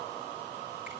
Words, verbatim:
(no speech)